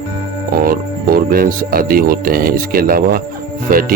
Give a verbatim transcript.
और बोरग्रेन्स आदि होते हैं। इसके अलावा फैटी